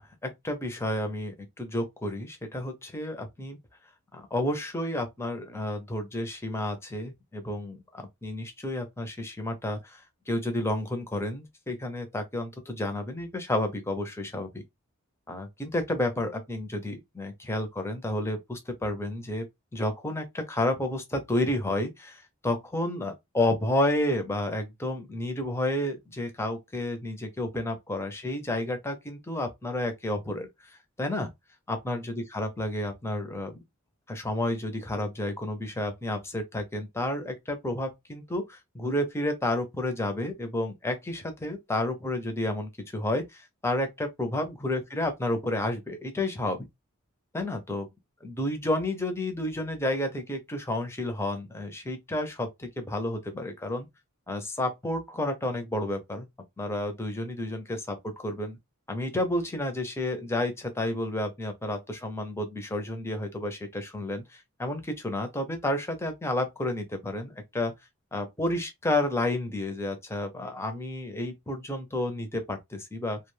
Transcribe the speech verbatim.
একটা বিষয় আমি একটু যোগ করি সেটা হচ্ছে আপনি আ অবশ্যই আপনার আ ধৈর্যের সীমা আছে এবং আপনি নিশ্চয়ই আপনার সেই সীমাটা কেউ যদি লঙ্ঘন করেন সেখানে তাকে অন্তত জানাবেন। এটা স্বাভাবিক, অবশ্যই স্বাভাবিক। আ কিন্তু একটা ব্যাপার আপনি যদি অ্যা খেয়াল করেন তাহলে বুঝতে পারবেন যে যখন একটা খারাপ অবস্থা তৈরি হয় তখন আ অভয়ে বা একদম নির্ভয়ে যে কাউকে নিজেকে ওপেন আপ করা সেই জায়গাটা কিন্তু আপনারা একে অপরের। তাই না? আপনার যদি খারাপ লাগে, আপনার আ সময় যদি খারাপ যায়, কোন বিষয়ে আপনি আপসেট থাকেন, তার একটা প্রভাব কিন্তু ঘুরে ফিরে তার উপরে যাবে এবং একই সাথে তার উপরে যদি এমন কিছু হয়, তার একটা প্রভাব ঘুরে ফিরে আপনার উপরে আসবে। এটাই স্বাভাবিক। তাই না? তো দুই জনই যদি দুই জনের জায়গা থেকে একটু সহনশীল হন, অ্যা সেইটা সবথেকে ভালো হতে পারে। কারণ আ সাপোর্ট করাটা অনেক বড় ব্যাপার। আপনারা দুই জনই দুই জনকে সাপোর্ট করবেন। আমি এটা বলছি না যে সে যা ইচ্ছা তাই বলবে, আপনি আপনার আত্মসম্মানবোধ বিসর্জন দিয়ে হয়তোবা সেটা শুনলেন। এমন কিছু না। তবে তার সাথে আপনি আলাপ করে নিতে পারেন। একটা আ পরিষ্কার লাইন দিয়ে যে, "আচ্ছা আ আমি এই পর্যন্ত নিতে পারতেছি বা